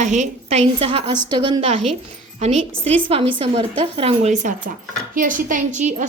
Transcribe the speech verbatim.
आहे, ताईंचा हा अष्टगंध आहे आणि श्री स्वामी समर्थ रांगोळी साचा, ही अशी ताईंची